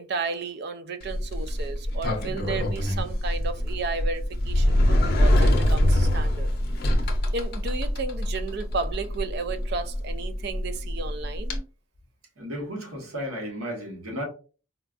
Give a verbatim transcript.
entirely on written sources, or Okay, will go ahead, there be some open. kind of A I verification protocol that becomes standard? And do you think the general public will ever trust anything they see online? And the huge concern I imagine, Jonathan